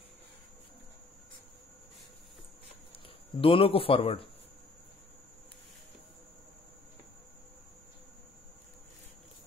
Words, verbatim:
दोनों को फॉरवर्ड,